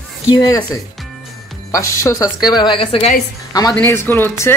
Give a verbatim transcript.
কি হয়ে গেছে? পাঁচশো সাবস্ক্রাইবার হয়ে গেছে গাইস। আমাদের নেক্সট গোল হচ্ছে